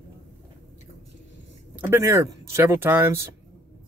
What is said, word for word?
I've been here several times.